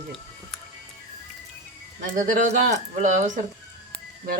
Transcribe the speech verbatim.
நான் இந்த தடவை தான் இவ்வளோ அவசரம் வேற